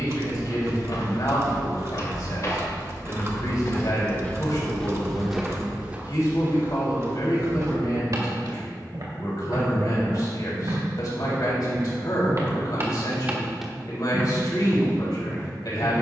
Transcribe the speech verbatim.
is given from multiple target sets and is the reason decided to push the war with Liberty. He's what we call a very clever man in this country, where clever men are scarce. That's my gratitude to her for her condescension in my extreme butchering and having